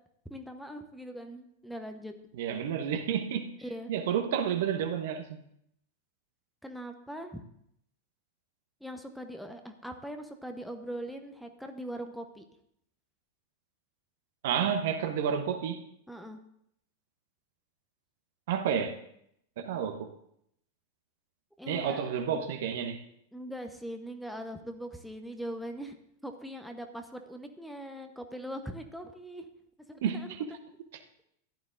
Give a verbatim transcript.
minta maaf gitu kan. Udah lanjut. Iya bener sih. Iya. Ya koruptor paling bener jawabannya harusnya. Kenapa yang suka di apa yang suka diobrolin hacker di warung kopi? Ah, hacker di warung kopi? Uh-uh. Apa ya? Gak tahu aku. Ini out of the box nih kayaknya nih. Enggak sih, ini enggak out of the box sih. Ini jawabannya kopi yang ada password uniknya. Kopi luwak kopi kopi. Passwordnya